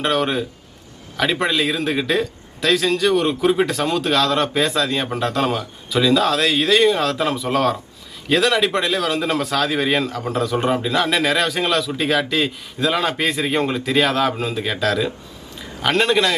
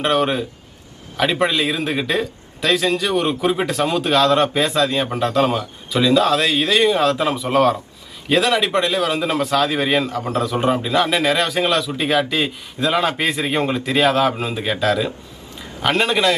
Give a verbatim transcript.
என்ற ஒரு அடிப்படையில் இருந்துக்கிட்டு தயவு செஞ்சு ஒரு குறிப்பிட்ட சமூகத்துக்கு ஆதரவாக பேசாதீங்க அப்படின்றத நம்ம சொல்லியிருந்தோம். அதை இதையும் அதைத்தான் நம்ம சொல்ல வரோம். எதன் அடிப்படையில் இவர் வந்து நம்ம சாதி வெறியன் அப்படின்றத சொல்கிறோம் அப்படின்னா, அண்ணன் நிறைய விஷயங்களை சுட்டி காட்டி இதெல்லாம் நான் பேசியிருக்கேன் உங்களுக்கு தெரியாதா அப்படின்னு வந்து கேட்டார். அண்ணனுக்கு நாங்கள்